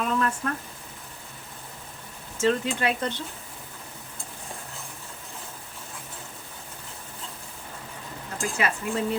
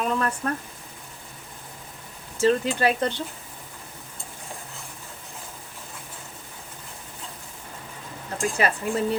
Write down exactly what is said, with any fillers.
શ્રાવણ માસમાં જરૂરથી ટ્રાય કરજો. આપણી ચાસણી બની